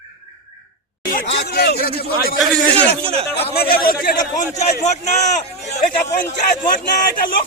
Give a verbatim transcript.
panchayat vote না, এটা panchayat vote না, এটা লোক